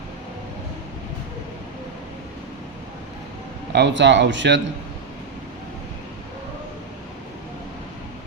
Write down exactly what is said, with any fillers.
आवचा औषध